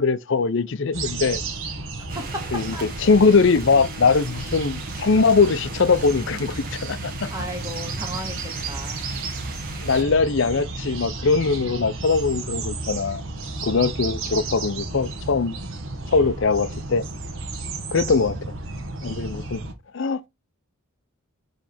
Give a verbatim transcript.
그래서 얘기를 했는데 이제 친구들이 막 나를 무슨 생마보듯이 쳐다보는 그런 거 있잖아. 아이고 당황했겠다. 날라리 양아치 막 그런 눈으로 날 쳐다보는 그런 거 있잖아. 고등학교 졸업하고 이제 서, 처음 서울로 대학 왔을 때 그랬던 것 같아. 완전히 무슨